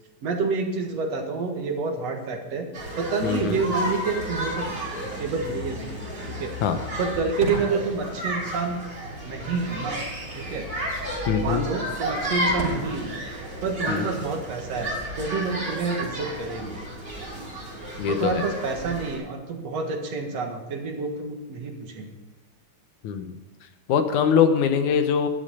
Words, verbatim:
मैं तुम्हें एक चीज़ बताता हूँ, ये बहुत हार्ड फैक्ट है। पता नहीं हम्म, ये मूवी के केवल हुई है नहीं, ठीक है। हाँ। पर कल के दिन अगर तुम अच्छे इंसान नहीं हो, ठीक है, हम्म, मान लो तुम अच्छे इंसान नहीं हो, पर तुम्हारे पास बहुत पैसा है, तो भी लोग तुम्हें इज्जत करेंगे। ये तो तुम्हारे है। पास पैसा नहीं है और तुम बहुत अच्छे इंसान हो, फिर भी लोग तुम नहीं पूछेंगे। हम्म, बहुत कम लोग मिलेंगे जो